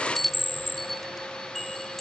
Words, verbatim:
(no speech)